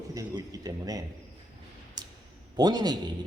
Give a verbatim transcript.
되고 있기 때문에 본인에게